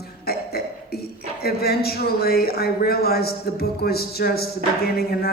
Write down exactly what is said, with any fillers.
I, I, eventually I realized the book was just the beginning and not